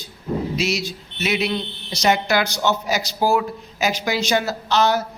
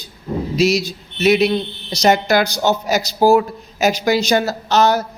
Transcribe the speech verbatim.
These leading sectors of export expansion are